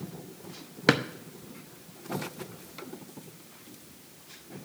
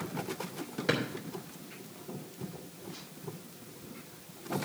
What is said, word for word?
(no speech)